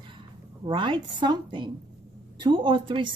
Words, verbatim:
Write something, two or three